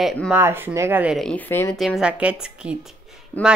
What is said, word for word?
É macho, né, galera? Em fêmea temos a Cat Kit.